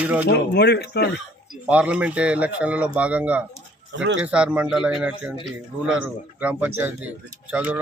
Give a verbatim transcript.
ఈరోజు పార్లమెంట్ ఎలక్షన్లలో భాగంగా గట్కేసార్ మండలం అయినటువంటి రూరల్ గ్రామ పంచాయతీ చదువు